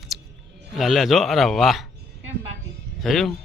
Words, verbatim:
લે જો અરે વાહ જોયું